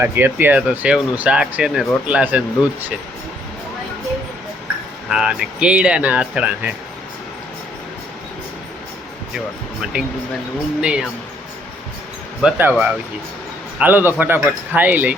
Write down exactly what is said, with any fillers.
બાકી અત્યારે તો સેવનું શાક છે ને રોટલા છે ને દૂધ છે. હા ને કેળાના આથડા હે. જો આમાં ટીંકુબેન ઊંઘ નહીં આમ બતાવવા આવી. હાલો તો ફટાફટ ખાઈ લઈ.